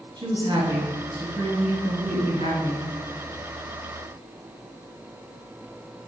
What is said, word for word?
Choose having. So for me, completely having.